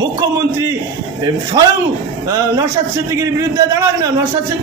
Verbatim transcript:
মুখ্যমন্ত্রী স্বয়ং নওশাদ সিদ্দিকীর বিরুদ্ধে দাঁড়াক না, নওশাদ